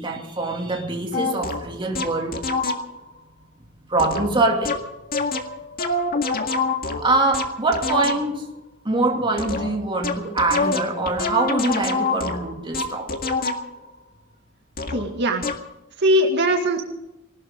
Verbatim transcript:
that form the basis of real world problem solving. Uh, what points, more points do you want to add here, or how would you like to conclude this topic? See, yeah. See, there are some